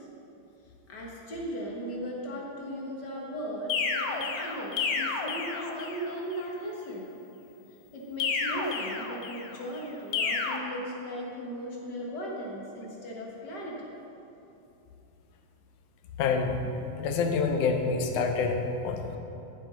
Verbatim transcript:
As children, we were taught to use our words and learn that lesson. It makes me think that maturity often looks like emotional avoidance instead of clarity. And doesn't even get me started on